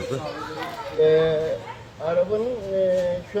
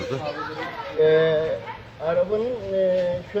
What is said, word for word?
Ee, arabanın e, şu